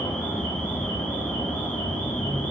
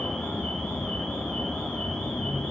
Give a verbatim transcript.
(no speech)